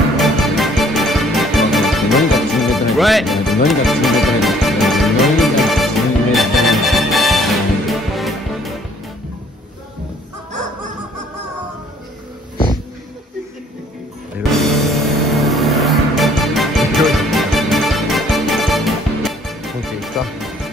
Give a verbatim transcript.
Right. 볼 수 있어?